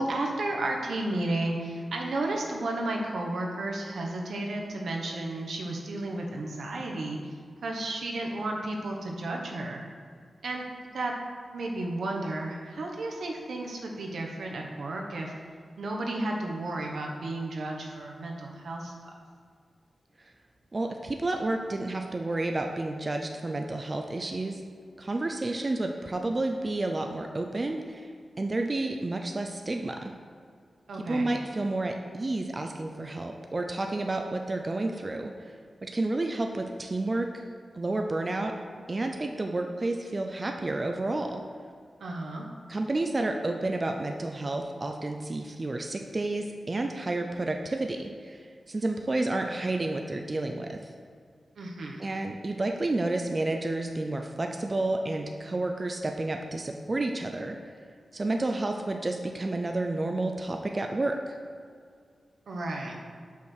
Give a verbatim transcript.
So after our team meeting, I noticed one of my coworkers hesitated to mention she was dealing with anxiety because she didn't want people to judge her. And that made me wonder, how do you think things would be different at work if nobody had to worry about being judged for mental health stuff? Well, if people at work didn't have to worry about being judged for mental health issues, conversations would probably be a lot more open and there'd be much less stigma. People Okay. might feel more at ease asking for help or talking about what they're going through, which can really help with teamwork, lower burnout, and make the workplace feel happier overall. Uh huh. Companies that are open about mental health often see fewer sick days and higher productivity, since employees aren't hiding what they're dealing with. Hmm. And you'd likely notice managers being more flexible and coworkers stepping up to support each other. So mental health would just become another normal topic at work. Right.